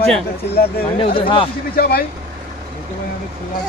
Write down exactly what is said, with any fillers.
चिल्लाते हैं भाई।